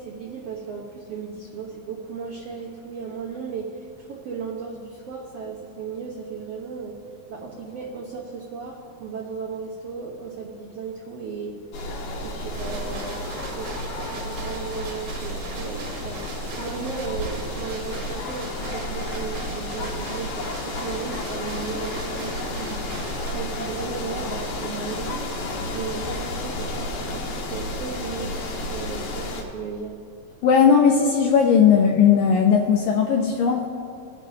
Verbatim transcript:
C'est débile parce qu'en plus le midi souvent c'est beaucoup moins cher et tout, il y a moins de monde, mais je trouve que l'ambiance du soir ça, ça fait mieux, ça fait vraiment, euh, bah, entre guillemets, on sort ce soir, on va dans un bon resto, on s'habille bien et tout, et je sais pas, Ouais, non, mais si, si, je vois, il y a une, une, une atmosphère un peu différente.